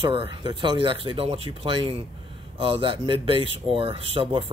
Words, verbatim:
or they're telling you that because they don't want you playing uh, that mid bass or subwoofer